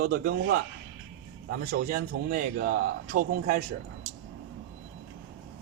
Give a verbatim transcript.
的更换，咱们首先从那个抽空开始。